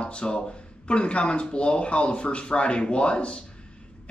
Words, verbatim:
So put in the comments below how the first Friday was.